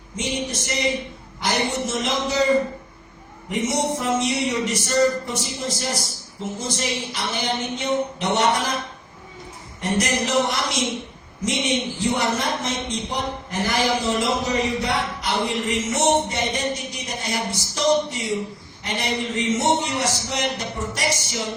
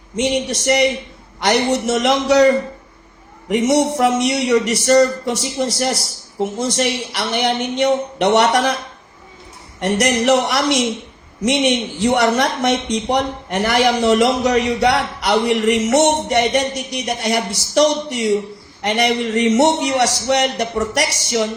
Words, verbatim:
Meaning to say, I would no longer remove from you your deserved consequences kung unsay angayan ninyo, dawata na. And then, lo ami, meaning you are not my people and I am no longer your God. I will remove the identity that I have bestowed to you and I will remove you as well the protection